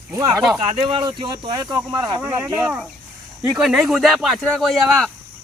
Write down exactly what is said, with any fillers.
હું આખો કાદે વાળો થયો તોય કોક મારા હાથમાં ઘેર ઈ કોઈ નહીં ગુદા પાછળ કોઈ આવા